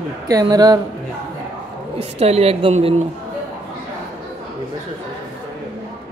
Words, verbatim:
ক্যামেরার স্টাইলই একদম ভিন্ন।